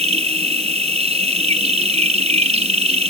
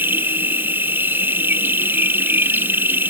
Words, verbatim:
(no speech)